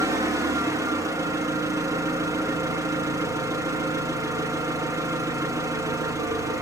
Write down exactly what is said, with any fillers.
(no speech)